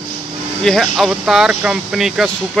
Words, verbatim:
यह अवतार कंपनी का सुपर